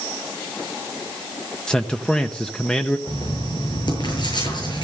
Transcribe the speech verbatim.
Sent to France as commander